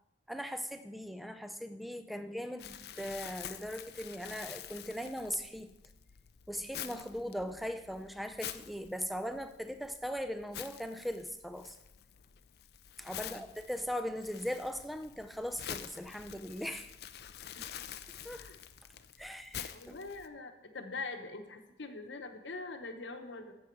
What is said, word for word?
انا حسيت بيه انا حسيت بيه كان جامد. آه، لدرجة اني انا كنت نايمة وصحيت وصحيت مخضوضة وخايفة ومش عارفة في ايه، بس عقبال ما ابتديت استوعب الموضوع كان خلص خلاص. عقبال ما ابتديت استوعب انه زلزال اصلا كان خلاص خلص الحمد لله. والله انا، طب ده انت حسيتي بزلزال قبل كده ولا دي اول مره؟